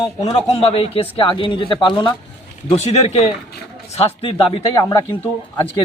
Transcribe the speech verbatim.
কোনো রকমভাবে এই কেসকে আগিয়ে নিয়ে যেতে পারলো না। দোষীদেরকে শাস্তির দাবিতেই আমরা কিন্তু আজকে